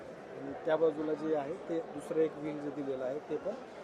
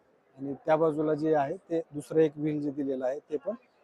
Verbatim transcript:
आणि त्या बाजूला जे आहे ते दुसरं एक विंग जे दिलेलं आहे ते पण